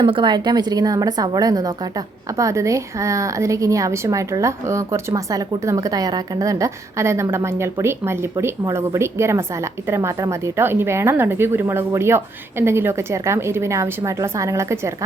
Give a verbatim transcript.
നമുക്ക് വഴറ്റാൻ വെച്ചിരിക്കുന്ന നമ്മുടെ സവോള ഒന്ന് നോക്കാം കേട്ടോ. അപ്പോൾ അതേ അതിലേക്ക് ഇനി ആവശ്യമായിട്ടുള്ള കുറച്ച് മസാലക്കൂട്ട് നമുക്ക് തയ്യാറാക്കേണ്ടതുണ്ട്. അതായത് നമ്മുടെ മഞ്ഞൾപ്പൊടി, മല്ലിപ്പൊടി, മുളക് പൊടി, ഗരം മസാല ഇത്രയും മാത്രം മതി കേട്ടോ. ഇനി വേണമെന്നുണ്ടെങ്കിൽ കുരുമുളക് പൊടിയോ എന്തെങ്കിലുമൊക്കെ ചേർക്കാം. എരിവിന് ആവശ്യമായിട്ടുള്ള സാധനങ്ങളൊക്കെ ചേർക്കാം.